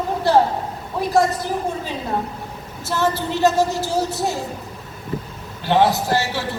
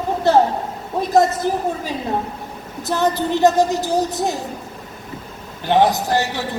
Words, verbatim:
ওই কাজটিও করবেন না, যা চুরি ডাকাতি চলছে রাস্তায়। তো